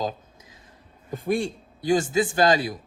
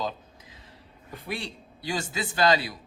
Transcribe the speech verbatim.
If we use this value